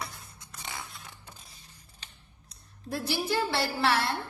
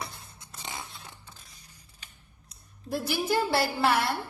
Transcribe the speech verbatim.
The gingerbread man